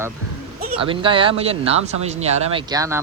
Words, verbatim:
अब अब इनका यार मुझे नाम समझ नहीं आ रहा है, मैं क्या नाम